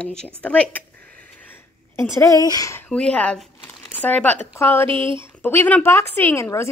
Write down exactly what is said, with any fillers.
any chance to lick. And today we have, sorry about the quality, but we have an unboxing, and Rosie